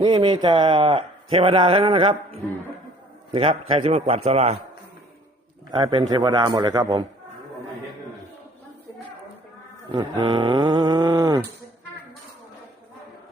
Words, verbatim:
นี่มีแต่เทวดาทั้งนั้นนะครับนี่ครับใครที่มากวาดศาลาได้เป็นเทวดาหมดเลยครับผมอือหือ